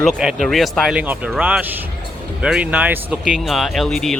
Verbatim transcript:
Look at the rear styling of the Rush. Very nice looking uh, L E D